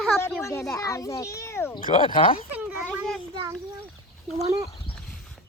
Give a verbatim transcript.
I'll help you get it, Isaac. Good, huh? There's some good ones down here. You want it?